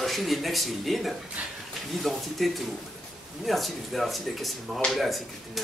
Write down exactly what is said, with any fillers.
عشرين ينكسي الليل ليدونتيتي تروبل. ملي عرفتي في دارتي لا كاس المغاولة